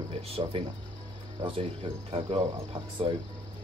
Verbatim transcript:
with this. So I think that was the only thing to go. I'll pack so.